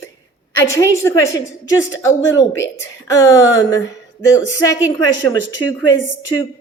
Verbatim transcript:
I changed the questions just a little bit. Um, the second question was two quiz, two